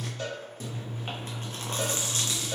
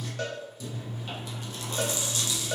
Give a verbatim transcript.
(no speech)